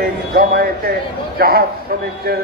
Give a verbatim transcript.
এই জমায়েতে জাহাজ শ্রমিকদের